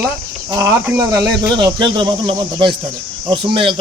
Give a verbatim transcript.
ಆರು ತಿಂಗಳಾದ್ರೆ ಅಲ್ಲೇ ಇರ್ತದೆ, ನಾವು ಕೇಳಿದ್ರೆ ಮಾತ್ರ ನಮ್ಮನ್ನು ದಬಾಯಿಸ್ತಾರೆ. ಅವ್ರು ಸುಮ್ಮನೆ ಹೇಳ್ತಾರೆ.